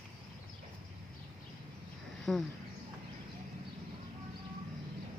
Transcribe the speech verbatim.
Hmm.